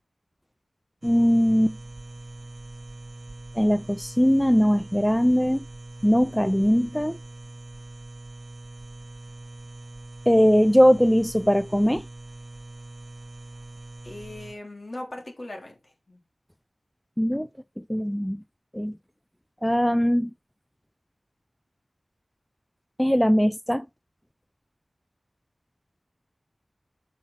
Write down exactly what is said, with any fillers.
Mm, en la cocina no es grande, no calienta. Eh, yo utilizo para comer. Eh, no particularmente. No particularmente. Am, es la mesa.